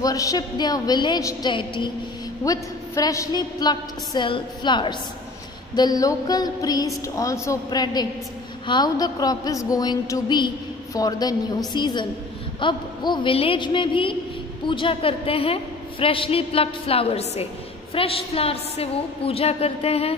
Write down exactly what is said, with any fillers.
worship their village deity with freshly plucked flowers. The local priest also predicts how the crop is going to be for the new season. अब वो village में भी पूजा करते हैं freshly plucked flowers से, fresh flowers से वो पूजा करते हैं